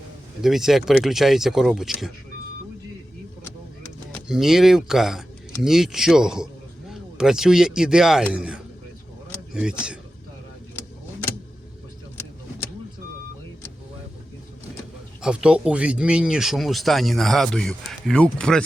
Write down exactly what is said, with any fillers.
Дивіться, як переключаються коробочки. Ні ривка, нічого. Працює ідеально. Дивіться. Авто у відміннішому стані, нагадую. Люк працює.